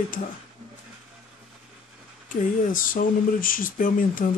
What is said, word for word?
Tá. Que aí é só o número de X P aumentando.